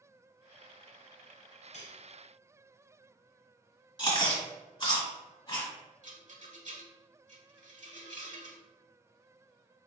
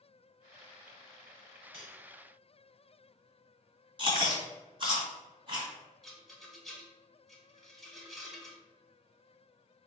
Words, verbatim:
(no speech)